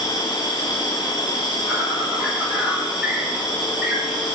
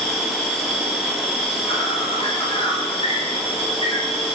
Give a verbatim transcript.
(no speech)